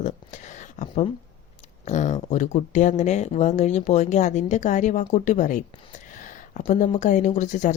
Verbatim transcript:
അപ്പം ഒരു കുട്ടി അങ്ങനെ വിവാഹം കഴിഞ്ഞ് പോയെങ്കിൽ അതിൻ്റെ കാര്യം ആ കുട്ടി പറയും. അപ്പം നമുക്ക് അതിനെക്കുറിച്ച് ചർച്ച